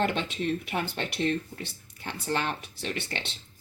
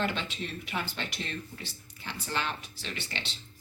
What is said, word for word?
divided by two times by two will just cancel out, so it'll just get